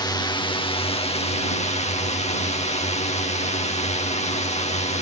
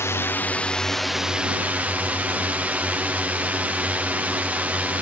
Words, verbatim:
(no speech)